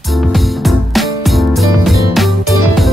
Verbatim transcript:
(no speech)